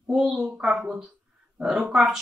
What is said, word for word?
полу, как вот рукавчик